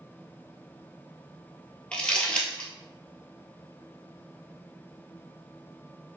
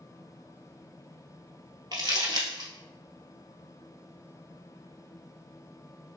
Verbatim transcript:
(no speech)